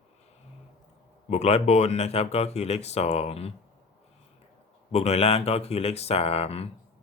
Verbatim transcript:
บวกร้อยบนนะครับก็คือเลขสองบวกหน่วยล่างก็คือเลขสาม